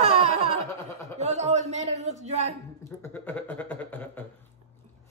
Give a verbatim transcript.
Y'all was always mad at it looks dry.